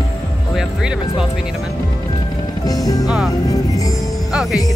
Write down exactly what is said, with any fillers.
Well, we have three different spots we need them in. Oh. Oh, okay, you can